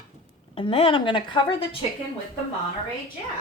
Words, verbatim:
And then I'm going to cover the chicken with the Monterey Jack.